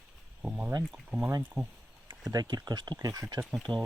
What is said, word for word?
Помаленьку, помаленьку, по декілька штук, якщо чесно, то